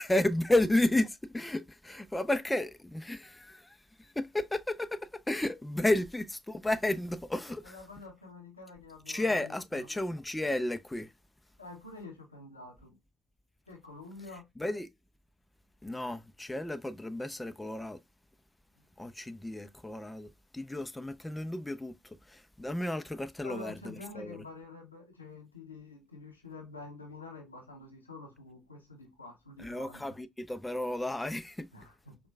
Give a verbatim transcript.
È bellissimo. Ma perché? Belli, stupendo. C'è, aspetta, c'è un C L qui. Eh, pure io ci ho pensato. Che Columbia? Vedi? No, C L potrebbe essere colorato. O C D è colorato. Ti giuro, sto mettendo in dubbio tutto. Dammi un altro cartello no, verde, per favore. Cioè, ti, ti riuscirebbe a indovinare basandosi solo su questo di qua. Eh, ho capito, però dai.